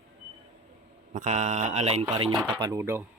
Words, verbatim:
naka-align pa rin yung kapaludo.